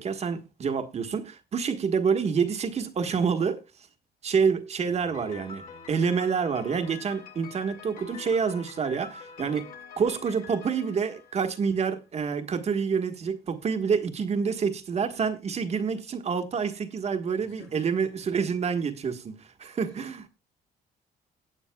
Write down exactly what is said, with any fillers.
sen cevaplıyorsun. Bu şekilde böyle yedi sekiz aşamalı şey şeyler var yani. Elemeler var. Yani geçen internette okudum, şey yazmışlar ya. Yani koskoca Papa'yı bile, kaç milyar e, Katar'ı yönetecek Papa'yı bile iki günde seçtiler. Sen işe girmek için altı ay sekiz ay böyle bir eleme sürecinden geçiyorsun.